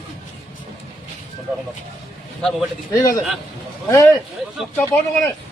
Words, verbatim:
sir মোবাইলটা ঠিক আছে এই চুপচাপ বন্ধ করে